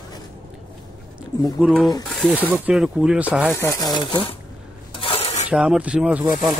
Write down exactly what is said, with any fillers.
ముగ్గురు దేశభక్తులైన కూలీల సహాయ సహకారాలతో చామర్తి శ్రీనివాస గోపాలరావు